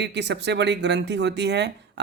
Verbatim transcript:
की सबसे बड़ी ग्रंथि होती है